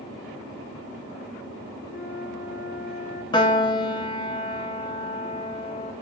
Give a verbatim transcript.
(no speech)